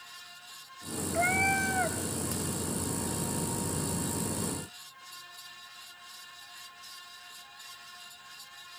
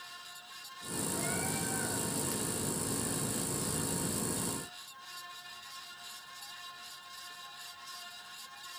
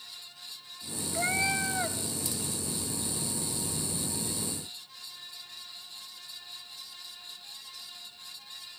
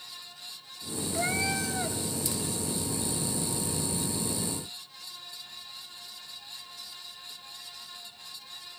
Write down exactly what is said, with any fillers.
(no speech)